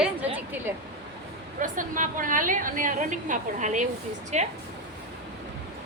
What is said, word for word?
નજીકથી લે. પ્રસંગમાં પણ હાલે અને રનિંગમાં પણ હાલે એવું પીસ છે.